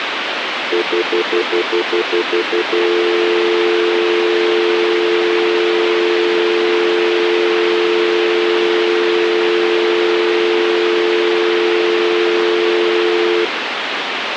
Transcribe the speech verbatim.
(no speech)